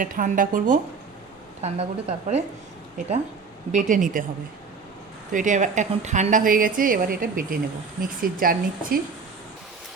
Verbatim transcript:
ঠান্ডা করব, ঠান্ডা করে তারপরে এটা বেটে নিতে হবে। তো এটা এখন ঠান্ডা হয়ে গেছে, এবারে এটা বেটে নেব। মিক্সির জার নিচ্ছি।